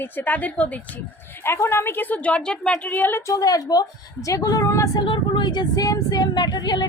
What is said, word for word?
দিচ্ছে, তাদেরকেও দিচ্ছি। এখন আমি কিছু জর্জেট ম্যাটেরিয়ালে চলে আসবো, যেগুলো রোনা সেলোয়ারগুলো এই যে সেম সেম ম্যাটেরিয়ালের